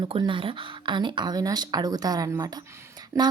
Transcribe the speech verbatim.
అనుకున్నారా అని అవినాష్ అడుగుతారనమాట.